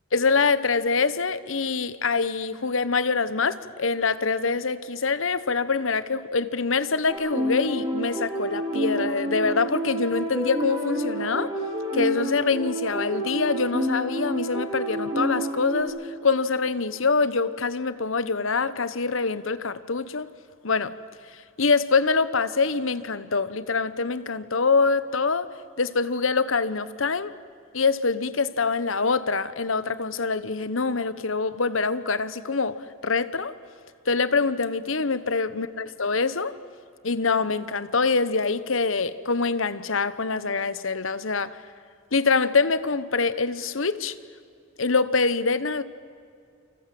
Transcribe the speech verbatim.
Esa es la de tres D S y ahí jugué Majora's Mask en la tres D S X L. Fue la primera que, el primer Zelda que jugué y me sacó la piedra, de, de verdad, porque yo no entendía cómo funcionaba, que eso se reiniciaba el día, yo no sabía, a mí se me perdieron todas las cosas. Cuando se reinició yo casi me pongo a llorar, casi reviento el cartucho. Bueno, y después me lo pasé y me encantó, literalmente me encantó todo. Después jugué Ocarina of Time y después vi que estaba en la otra, en la otra consola. Yo dije, no, me lo quiero volver a jugar así como retro. Entonces le pregunté a mi tío y me, pre me prestó eso. Y no, me encantó y desde ahí quedé como enganchada con la saga de Zelda. O sea, literalmente me compré el Switch y lo pedí de Navidad